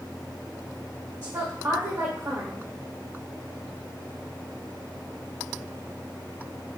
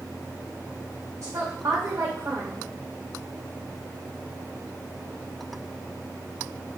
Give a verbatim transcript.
Spelled oddly like climb.